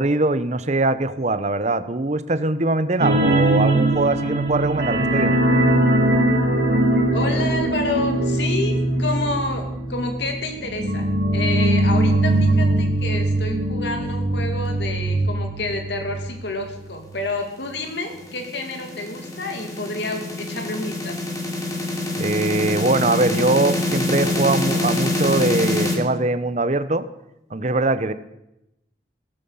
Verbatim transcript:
y no sé a qué jugar, la verdad. ¿Tú estás últimamente en algo o algún juego así que me puedas recomendar que esté bien? Hola Álvaro, sí, ¿cómo, cómo qué te interesa? Eh, ahorita fíjate que estoy jugando un juego de como que de terror psicológico, pero tú dime qué género te gusta y podría echarle un vistazo. Eh, bueno, a ver, yo siempre he jugado mu- a mucho de temas de mundo abierto, aunque es verdad que